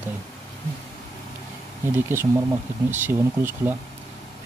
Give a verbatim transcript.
है। ये देखिए सुपर मार्केट में सेवन क्रूज खुला,